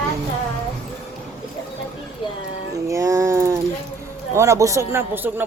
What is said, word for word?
Ayan. Oh, nabusog na, busog na.